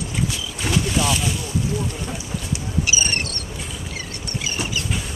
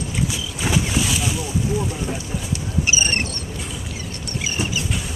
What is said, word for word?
Get off that little tour boat.